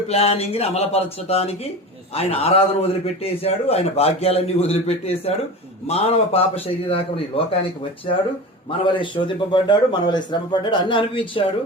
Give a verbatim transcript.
Planning ని అమలుపరచడానికి ఆయన ఆరాధన వదిలిపెట్టేశాడు, ఆయన భాగ్యాలన్నీ వదిలిపెట్టేశాడు, మానవ పాప శరీరాకం ఈ లోకానికి వచ్చాడు, మన వలె శోధింపబడ్డాడు, మన వలె శ్రమ పడ్డాడు, అన్ని అనిపించాడు.